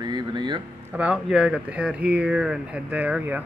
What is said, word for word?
Even a year? About, yeah, I got the head here and head there, yeah.